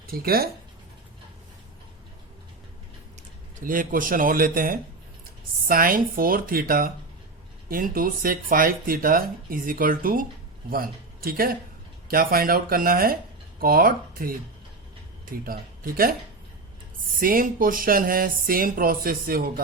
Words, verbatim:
ठीक है, चलिए एक क्वेश्चन और लेते हैं। Sine four theta into sec five theta is equal to one. ठीक है, क्या फाइंड आउट करना है? Cot three theta. ठीक है, सेम क्वेश्चन है, सेम प्रोसेस से होगा।